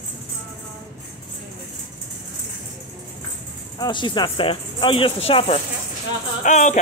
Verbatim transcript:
Oh, she's not there. Oh, you're just a shopper. Uh-huh. Oh, okay.